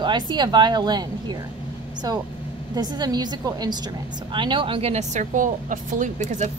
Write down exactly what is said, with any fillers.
So I see a violin here. So this is a musical instrument. So I know I'm gonna circle a flute because a